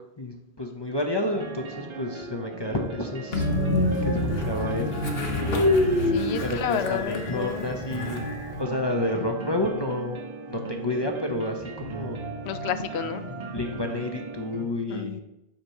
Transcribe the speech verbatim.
y pues muy variado, entonces pues se me quedaron esos que escuchaba él. Sí, es que la verdad mejor así, o sea, de rock nuevo no, no tengo idea, pero así como los clásicos, ¿no? Blink ciento ochenta y dos y